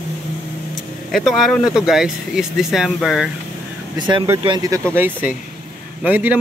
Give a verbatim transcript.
Etong araw na to guys is December December twenty-two to guys eh. No, hindi naman